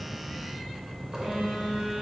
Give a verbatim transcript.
(no speech)